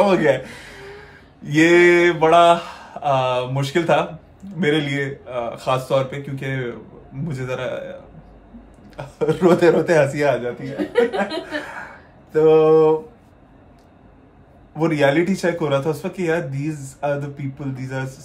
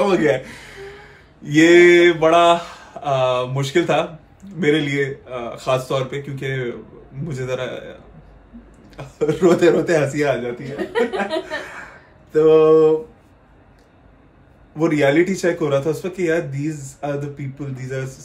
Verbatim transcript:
हो गया। ये बड़ा आ, मुश्किल था मेरे लिए, खास तौर पे क्योंकि मुझे जरा रोते रोते हंसी आ जाती है। तो वो रियलिटी चेक हो रहा था उस वक्त कि यार these are the people, these are